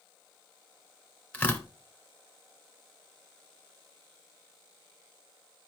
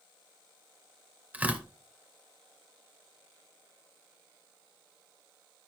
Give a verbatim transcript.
(no speech)